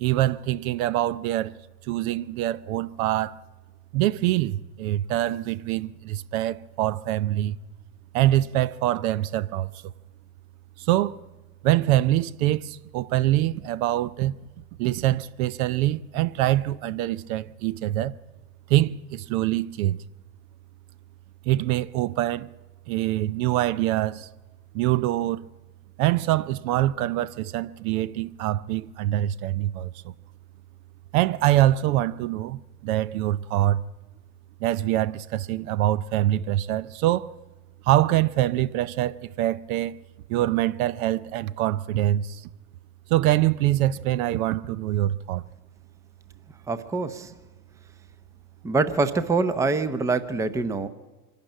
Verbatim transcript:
even thinking about their choosing their own path. They feel a turn between respect for family and respect for themselves also. So when families takes openly about, listens patiently and try to understand each other, think slowly change. It may open a new ideas, new door, and some small conversation creating a big understanding also. And I also want to know that your thought as we are discussing about family pressure. So, how can family pressure affect eh, your mental health and confidence? So, can you please explain? I want to know your thought. Of course. But first of all, I would like to let you know